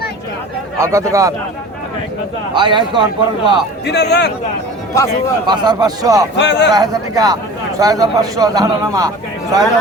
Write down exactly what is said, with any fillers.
কত গান আয় আয় কোন পড়বা তিন হাজার পাঁচ হাজার পাঁচ হাজার পাঁচশো ছয় হাজার টাকা ছয় হাজার পাঁচশো জাহানামা ছয়